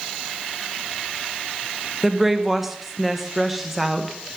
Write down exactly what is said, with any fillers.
The brave wasp's nest rushes out,